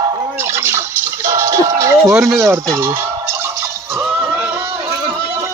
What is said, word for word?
Phone మీద పడుతుంది.